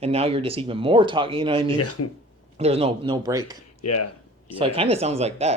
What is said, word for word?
and now you're just even more talking. You know what I mean? Yeah. There's no no break. Yeah. yeah. So it kind of sounds like that.